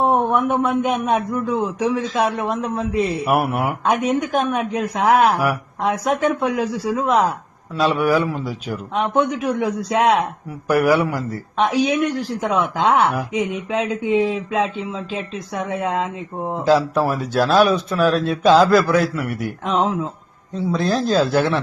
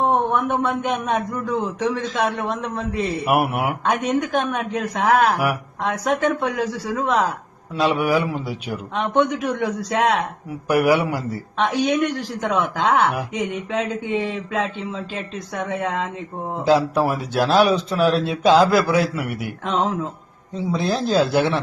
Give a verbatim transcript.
వంద మంది అన్నారు చూడు, తొమ్మిది కార్లు వంద మంది. అవును, అది ఎందుకు అన్నారు తెలుసా? సత్తెనపల్లిలో చూసా నువ్వా? నలభై వేల మంది వచ్చారు. పొద్దుటూరులో చూసా ముప్పై వేల మంది. ఇవన్నీ చూసిన తర్వాత హెలిప్యాడ్కి ఫ్లాట్ ఇమ్మంటే ఎట్టు ఇస్తారయ్యా నీకు? అంతమంది జనాలు వస్తున్నారని చెప్పి ఆపే ప్రయత్నం ఇది. అవును, మరి ఏం చేయాలి జగన్?